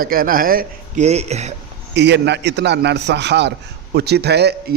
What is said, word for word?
कहना है कि ये न, इतना नरसंहार उचित है।